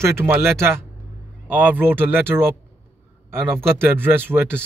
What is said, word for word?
straight to my letter. I've wrote a letter up and I've got the address where to